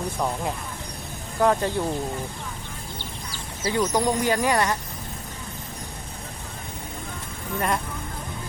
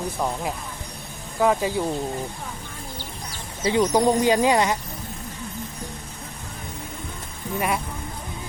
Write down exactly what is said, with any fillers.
มือสองเนี่ยก็จะอยู่จะอยู่ตรงวงเวียนเนี่ยนะฮะนี่นะฮะ